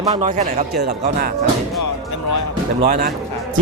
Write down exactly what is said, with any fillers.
มากน้อยแค่ไหนครับเจอกับก้าวหน้าครั้งนี้ก็เต็มร้อยครับเต็มร้อยนะ